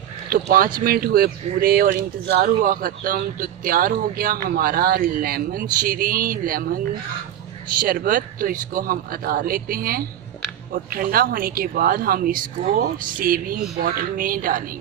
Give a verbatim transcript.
तो पाँच मिनट हुए पूरे और इंतज़ार हुआ ख़त्म। तो तैयार हो गया हमारा लेमन शीरीन लेमन शरबत। तो इसको हम उतार लेते हैं और ठंडा होने के बाद हम इसको सेविंग बॉटल में डालेंगे।